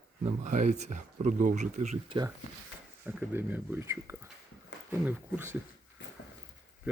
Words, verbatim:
намагається продовжити життя Академія Бойчука. Хто не в курсі,